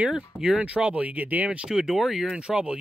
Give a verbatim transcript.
here, you're in trouble. You get damage to a door, you're in trouble.